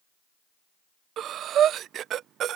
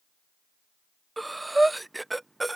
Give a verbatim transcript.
(no speech)